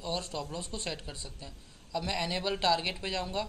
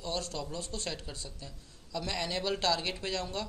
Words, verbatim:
और stop loss को set कर सकते हैं। अब मैं एनेबल टारगेट पे जाऊंगा